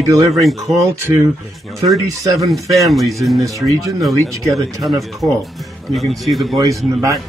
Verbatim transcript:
delivering coal to thirty-seven families in this region. They'll each get a ton of coal. You can see the boys in the back